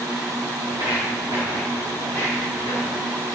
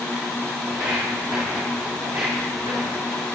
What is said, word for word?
(no speech)